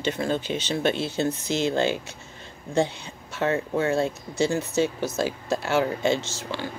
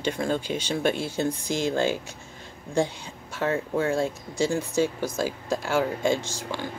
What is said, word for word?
different location, but you can see like the part where like didn't stick was like the outer edge one.